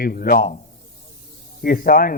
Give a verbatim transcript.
Wrong. He saw in